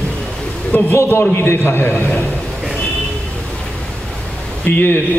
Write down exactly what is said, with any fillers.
तो वो दौर भी देखा है कि ये